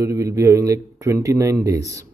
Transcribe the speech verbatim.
We will be having like twenty-nine days.